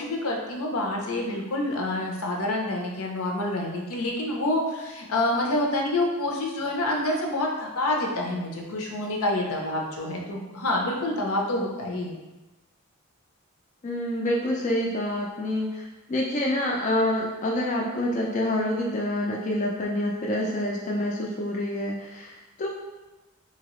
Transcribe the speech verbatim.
भी करती हूँ बाहर से बिल्कुल अ, साधारण रहने की या नॉर्मल रहने की, लेकिन वो अ, मतलब होता है ना कि वो कोशिश जो है ना अंदर से बहुत थका देता है मुझे, खुश होने का ये दबाव जो है। तो हाँ, बिल्कुल दबाव तो होता ही है। हुँ, बिल्कुल सही कहा आपने। देखिए ना अ, अगर आपको मतलब त्योहारों के दौरान अकेलापन या फिर असहजता महसूस हो रही है, तो